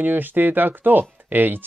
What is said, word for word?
入していただくと、えー、いち